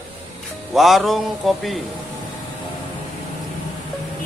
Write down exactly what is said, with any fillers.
Warung kopi.